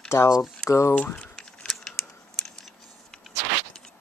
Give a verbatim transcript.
That'll go.